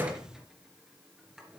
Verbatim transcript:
(no speech)